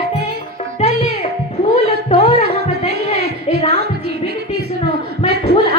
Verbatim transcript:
फूल तोड़ हम दई है, राम जी विनती सुनो, मैं फूल